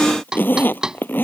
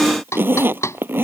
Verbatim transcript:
(no speech)